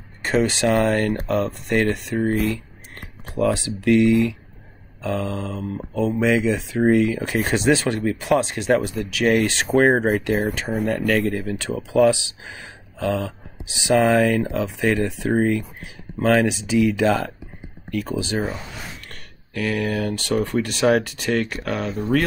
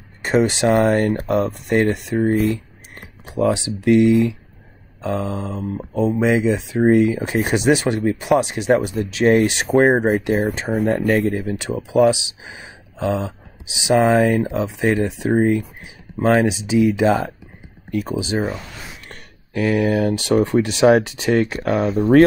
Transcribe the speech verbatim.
cosine of theta three plus b um, omega three. Okay, because this one's going to be plus because that was the j squared right there. Turn that negative into a plus. Uh, sine of theta three minus d dot equals zero. And so if we decide to take uh, the real